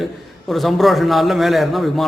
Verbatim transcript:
ஒரு சம்பரோஷ நாளில் மேலே ஏறினா விமானம்